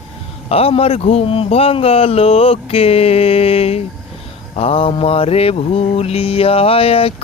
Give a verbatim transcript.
আমার ঘুম ভাঙালো কে আমারে ভুলিয়া